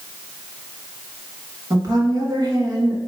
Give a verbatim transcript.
Upon the other hand,